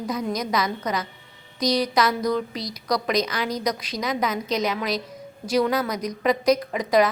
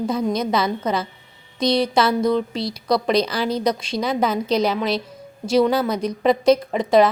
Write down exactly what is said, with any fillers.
धान्य दान करा. तीळ, तांदूळ, पीठ, कपडे आणि दक्षिणा दान केल्यामुळे जीवनामधील प्रत्येक अडथळा